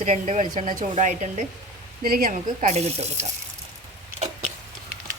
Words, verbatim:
രണ്ട് വെളിച്ചെണ്ണ ചൂടായിട്ടുണ്ട്. ഇതിലേക്ക് നമുക്ക് കടുക് ഇട്ട് കൊടുക്കാം.